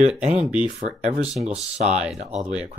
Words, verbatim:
A and B for every single side all the way across.